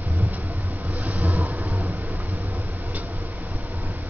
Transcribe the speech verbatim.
(no speech)